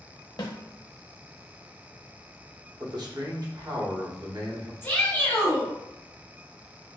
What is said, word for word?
But the strange power of the man... Damn you!